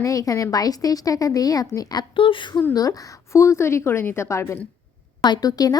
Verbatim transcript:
মানে এখানে বাইশ তেইশ টাকা দিয়ে আপনি এত সুন্দর ফুল তৈরি করে নিতে পারবেন। হয়তো কেনা